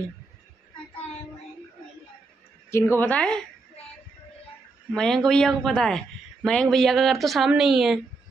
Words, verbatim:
किनको पता है? मयंक भैया को पता है। मयंक भैया का घर तो सामने ही है।